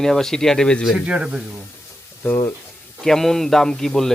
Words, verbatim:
আবার সিটি হাটে বেচবেন? সিটি হাটে বেচবো। তো কেমন দাম কি বললেন?